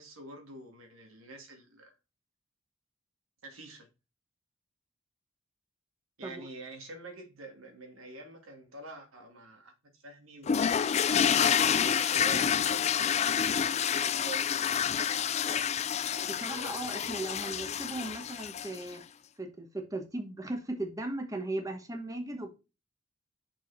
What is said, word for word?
بحسه برضه من الناس الخفيفة. فاهمك. يعني يعني هشام ماجد م- من أيام ما كان طالع مع أحمد فهمي و بصراحة اه احنا لو هنرتبهم مثلا في في في الترتيب بخفة الدم كان هيبقى هشام ماجد